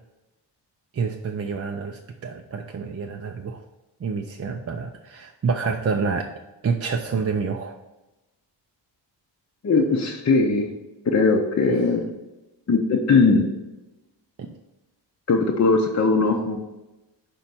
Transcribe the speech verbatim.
Y después me llevaron al hospital para que me dieran algo y me hicieran para bajar toda la hinchazón de mi ojo. Eh, Sí, creo que creo que te pudo haber sacado un ojo.